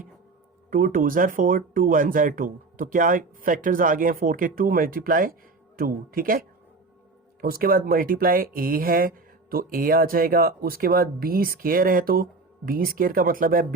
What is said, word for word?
To twos are four, to ones are to, तो क्या factors आ गए हैं फोर के, टू मल्टीप्लाई टू, ठीक है। उसके बाद मल्टीप्लाई ए है तो ए आ जाएगा, उसके बाद बी स्केयर है तो बी स्केयर का मतलब है